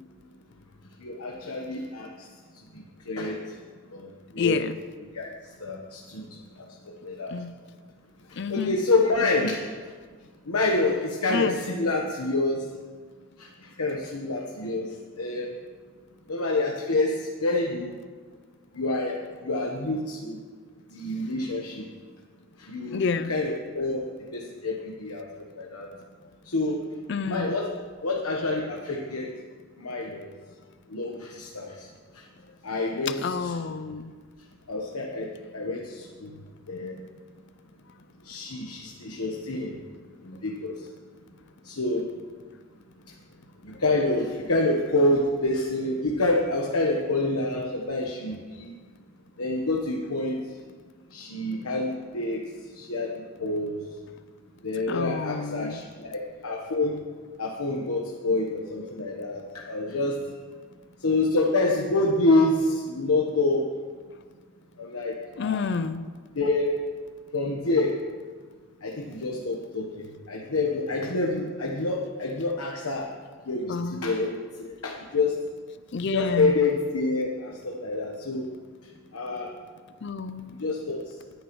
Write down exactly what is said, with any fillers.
You actually asked to be cleared on where Yeah. the guy sta- stood and stuff like that. Okay, so mine, mine is kind of similar to yours. It's kind of similar to yours. Um, normally, at first, when you you are you are new to the relationship, you you Yeah. kind of call the person every day and stuff like that. So my what what actually affected mine was long distance. I went to school. Oh. I was kind I, I went to school. Then she she stay, she was staying in Lagos. So you kind of you kind of call the person. You kind I was kind of calling her. Sometimes she would be. Then it got to a point she had texts, she had calls. Then when I asked her, Oh. she like her phone her phone got spoiled or something like that. I was just so sometimes it go days we not talk. I'm like ah. Then from there I think we just stopped talking. I didn't even, I didn't even, I did not I did not ask her where we stood or Oh. anything. It just it just Yeah. ended there and stuff like that. So uh Oh. we just stopped.